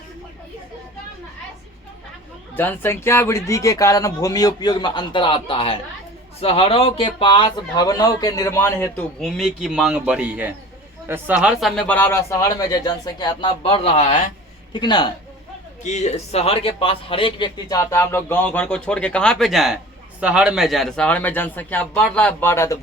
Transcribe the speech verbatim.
जनसंख्या वृद्धि के कारण भूमि उपयोग में अंतर आता है। शहरों के पास भवनों के निर्माण हेतु भूमि की मांग बढ़ी है। तो शहर सब में बराबर, शहर में जो जनसंख्या इतना बढ़ रहा है, ठीक ना, कि शहर के पास हर एक व्यक्ति चाहता है हम लोग गांव घर को छोड़ के कहाँ पे जाएं, शहर में जाएं। तो शहर में जनसंख्या बढ़ रहा है बढ़ रहा है तो